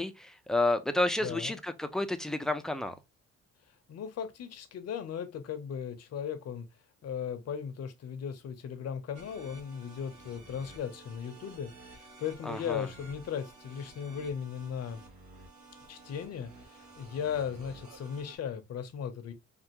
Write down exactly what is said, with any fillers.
Э, это вообще Да. звучит как какой-то телеграм-канал. Ну, фактически, да, но это как бы человек, он, э, помимо того, что ведет свой телеграм-канал, он ведет э, трансляцию на "Ютубе". Поэтому я, Ага. чтобы не тратить лишнего времени на чтение, я, значит, совмещаю просмотр